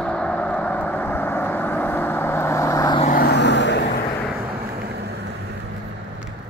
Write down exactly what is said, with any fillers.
(no speech)